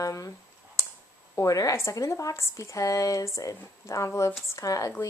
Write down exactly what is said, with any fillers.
um, order. I stuck it in the box because it, the envelope is kind of ugly.